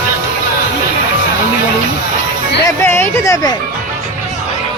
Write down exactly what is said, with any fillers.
দেবে, এইটা দেবে।